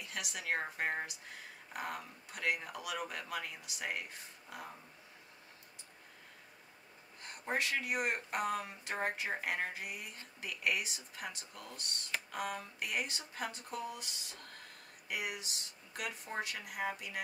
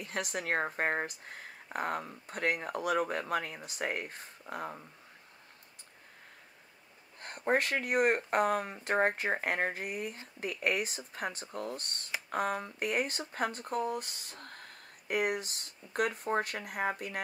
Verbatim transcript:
business and your affairs, um, putting a little bit of money in the safe. Um, where should you um, direct your energy? The Ace of Pentacles. Um, the Ace of Pentacles is good fortune, happiness.